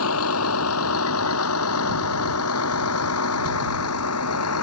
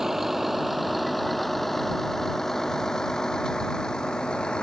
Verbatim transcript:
(no speech)